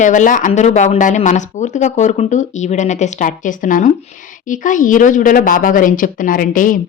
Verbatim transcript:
వల్ల అందరూ బాగుండాలని మనస్ఫూర్తిగా కోరుకుంటూ ఈ వీడియోనైతే స్టార్ట్ చేస్తున్నాను. ఇక ఈ రోజు వీడియోలో బాబా గారు ఏం చెప్తున్నారంటే,